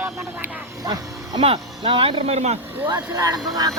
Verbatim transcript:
அம்மா நான் வாங்கிட்டு வரேன்மா.